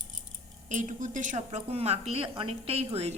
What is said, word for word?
এইটুকুতে সব রকম মাখলে অনেকটাই হয়ে যায়।